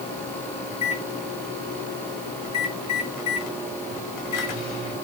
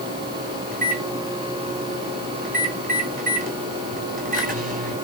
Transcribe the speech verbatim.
(no speech)